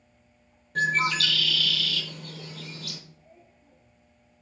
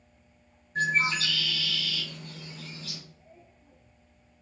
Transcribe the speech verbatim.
(no speech)